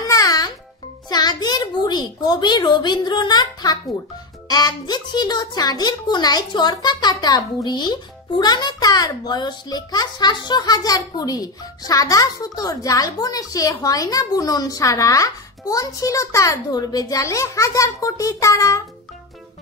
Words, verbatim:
নাম চাঁদের বুড়ি, কবি রবীন্দ্রনাথ ঠাকুর। এক যে ছিল চাঁদের কোনায় চরকা কাটা বুড়ি, পুরাণে তার বয়স লেখা সাতশো হাজার কুড়ি। সাদা সুতোর জাল বনে সে হয় না বুনন সারা, কোন ছিল তার ধরবে জালে হাজার কোটি তারা।